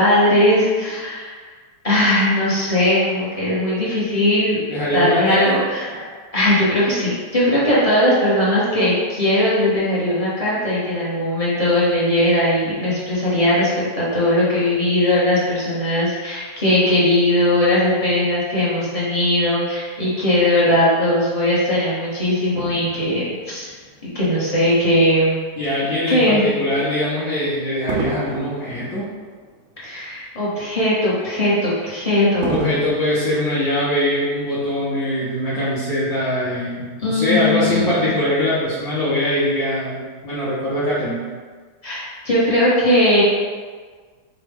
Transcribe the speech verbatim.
padres, ah, no sé, como que es muy difícil ¿Les harías una darme algo. carta? Ah, yo creo que sí. Yo creo que a todas las personas que quiero les dejaría una carta y que en algún momento leyera y me expresaría respecto a todo lo que he vivido, las personas que he querido, las experiencias que hemos tenido y que de verdad los voy a extrañar muchísimo y que, y que no sé, que, ¿Y a alguien en que particular, digamos, le, le dejarías algún objeto? objeto, objeto, objeto. Objeto puede ser una llave, un botón eh, de una camiseta, eh, no sé, algo así en Mm, particular que la persona lo vea y diga, bueno, recuerda a Katherine. yo creo que